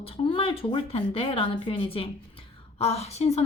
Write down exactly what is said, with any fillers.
정말 좋을 텐데 라는 표현이지. 아, 신선